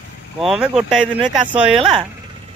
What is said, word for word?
कौन गोटाए दिन काश होगा